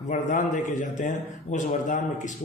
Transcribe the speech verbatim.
वरदान दे के जाते हैं, उस वरदान में किसको